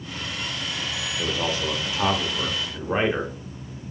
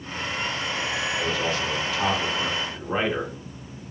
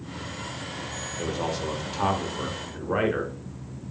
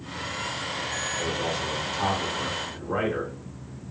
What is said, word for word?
I was also a photographer and writer.